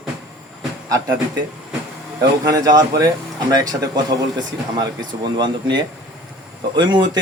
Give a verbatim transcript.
আড্ডা দিতে। তো ওখানে যাওয়ার পরে আমরা একসাথে কথা বলতেছি আমার কিছু বন্ধু বান্ধব নিয়ে। তো ওই মুহূর্তে